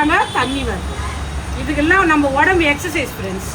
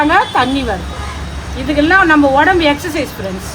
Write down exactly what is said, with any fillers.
தண்ணி வருது. இதுக்கெல்லாம் நம்ம உடம்பு எக்ஸசைஸ் ஃப்ரெண்ட்ஸ்.